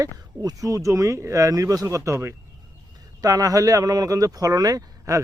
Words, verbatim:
উঁচু জমি নির্বাচন করতে হবে, তা না হলে আপনারা মনে করেন যে ফলনে